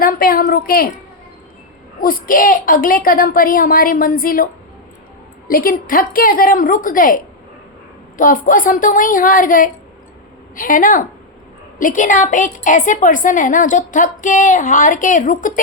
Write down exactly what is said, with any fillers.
कदम पे हम रुकें उसके अगले कदम पर ही हमारी मंजिल हो। लेकिन थक के अगर हम रुक गए तो ऑफकोर्स हम तो वहीं हार गए, है ना। लेकिन आप एक ऐसे पर्सन है ना जो थक के हार के रुकते